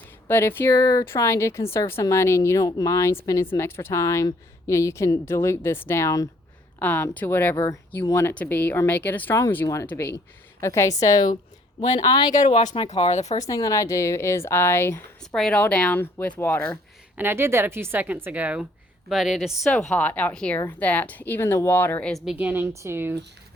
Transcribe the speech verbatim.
But if you're trying to conserve some money and you don't mind spending some extra time, you know, you can dilute this down um, to whatever you want it to be, or make it as strong as you want it to be. Okay, so when I go to wash my car, the first thing that I do is I spray it all down with water. And I did that a few seconds ago, but it is so hot out here that even the water is beginning to